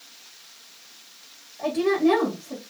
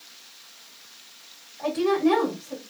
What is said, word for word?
I do not know, said